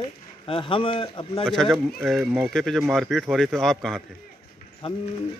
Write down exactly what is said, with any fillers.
हम अपना अच्छा जब मौके पे जब मारपीट हो रही तो आप कहाँ थे? हम